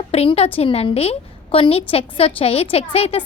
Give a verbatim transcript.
Print వచ్చిందండి, కొన్ని checks వచ్చాయి. చెక్స్ అయితే